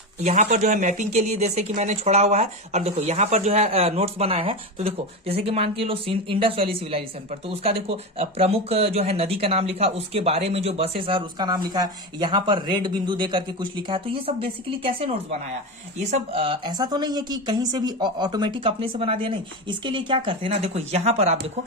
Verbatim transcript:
यहाँ पर जो है मैपिंग के लिए जैसे कि मैंने छोड़ा हुआ है, और देखो यहाँ पर जो है नोट्स बनाया है। तो देखो जैसे कि मान के लो इंडस वैली सिविलाइजेशन पर, तो उसका देखो प्रमुख जो है नदी का नाम लिखा, उसके बारे में जो बसे शहर उसका नाम लिखा है, यहाँ पर रेड बिंदु दे करके कुछ लिखा है। तो ये सब बेसिकली कैसे नोट्स बनाया, ये सब आ, ऐसा तो नहीं है कि कहीं से भी ऑटोमेटिक अपने से बना दिया, नहीं। इसके लिए क्या करते हैं ना, देखो यहाँ पर आप देखो